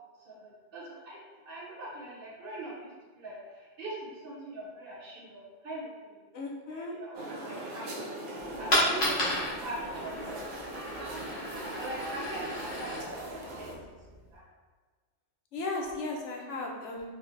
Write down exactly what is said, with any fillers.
Sorry. Because I I remember clearly, like growing up, it used to be like there used to be something you're very ashamed of. You can't even tell your parents. But when Mm-hmm. you're older, like high, as when you get to have children, or like have you ever had that experience before? Yes, yes, I have. Um,